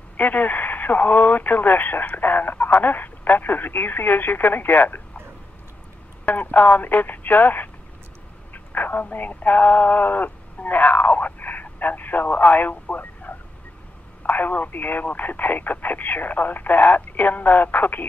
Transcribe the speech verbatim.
It is so delicious and honest. That's as easy as you're going to get. And um, it's just coming out now. And so I will, I will be able to take a picture of that in the cookie